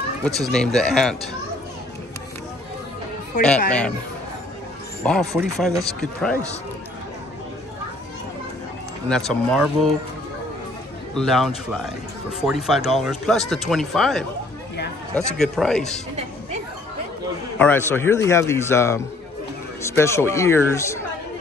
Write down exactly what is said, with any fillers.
what's his name? The ant. forty-five. Ant-Man. Wow, forty-five. That's a good price. And that's a Marvel Loungefly for forty-five dollars plus the twenty-five. Yeah. That's a good price. All right, so here they have these um, special ears.